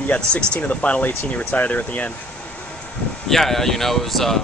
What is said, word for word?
You got sixteen of the final eighteen. You retired there at the end. Yeah, you know, it was. Uh